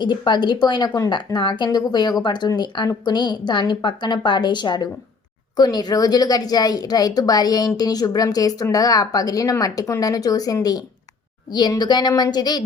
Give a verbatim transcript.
ఇది పగిలిపోయిన కుండ, నాకెందుకు ఉపయోగపడుతుంది అనుకుని దాన్ని పక్కన పాడేశాడు. కొన్ని రోజులు గడిచాయి. రైతు భార్య ఇంటిని శుభ్రం చేస్తుండగా ఆ పగిలిన మట్టి కుండను చూసింది. ఎందుకైనా మంచిది